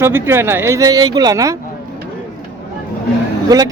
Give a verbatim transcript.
বিক্রি হয় না। এই যে এইগুলা না, এগুলা